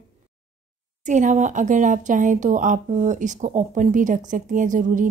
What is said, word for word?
इसके अलावा अगर आप चाहें तो आप इसको ओपन भी रख सकती हैं, ज़रूरी